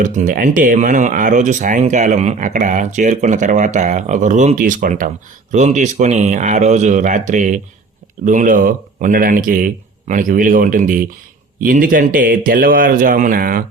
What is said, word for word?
జరుగుతుంది. అంటే మనం ఆ రోజు సాయంకాలం అక్కడ చేరుకున్న తర్వాత ఒక రూమ్ తీసుకుంటాం. రూమ్ తీసుకొని ఆ రోజు రాత్రి రూమ్లో ఉండడానికి మనకి వీలుగా ఉంటుంది. ఎందుకంటే తెల్లవారుజామున